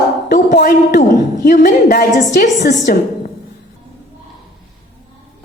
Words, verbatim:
two point two Human Digestive System.